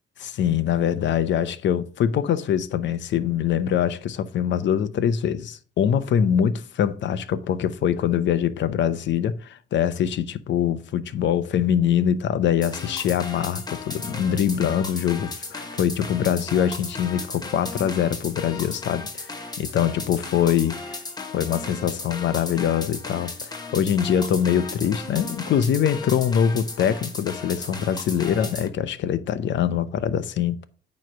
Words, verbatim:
Sim, na verdade, acho que eu fui poucas vezes também, se me lembro, eu acho que só fui umas duas ou três vezes. Uma foi muito fantástica, porque foi quando eu viajei para Brasília, daí assisti, tipo, futebol feminino e tal, daí assisti a Marta, tudo driblando, o jogo foi, tipo, Brasil e Argentina e ficou quatro a zero pro Brasil, sabe? Então, tipo, foi, foi uma sensação maravilhosa e tal. Hoje em dia eu tô meio triste, né? Inclusive entrou um novo técnico da seleção brasileira, né? Que eu acho que ele é italiano, uma parada assim.